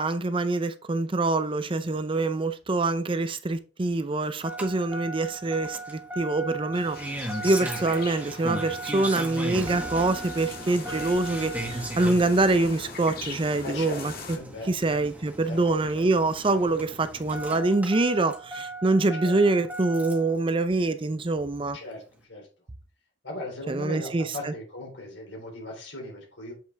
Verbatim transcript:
Anche manie del controllo, cioè secondo me è molto anche restrittivo. Il fatto secondo me di essere restrittivo, o perlomeno io personalmente, se una persona mi nega cose perché è geloso, che a lungo andare io mi scoccio, cioè dico: "Oh, ma che chi sei? Cioè perdonami, io so quello che faccio quando vado in giro, non c'è bisogno che tu me lo vieti insomma." Certo, certo. Ma guarda Cioè secondo non me no, a parte esiste. che comunque se le motivazioni per cui